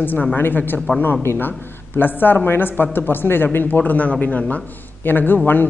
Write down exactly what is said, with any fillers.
நான் மேனுஃபேக்சர் பண்ணோம் அப்படின்னா ப்ளஸ் ஆர் மைனஸ் பத்து பர்சன்டேஜ் அப்படின்னு போட்டிருந்தாங்க அப்படின்னா எனக்கு ஒன்